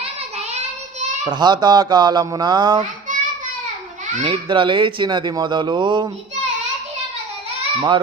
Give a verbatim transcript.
ప్రాతకాలమున నిద్ర లేచినది మొదలు మరు